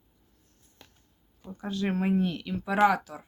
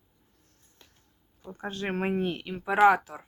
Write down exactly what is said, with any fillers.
Покажи мені імператор.